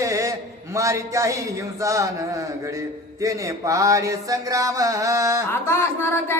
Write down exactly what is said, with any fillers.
मारी त्याही हिंसान घडे तेने पहाडे संग्राम आता असणारा